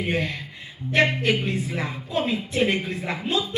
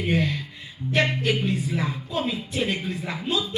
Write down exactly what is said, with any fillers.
Seigneur, tête église là, comité l'église là, nous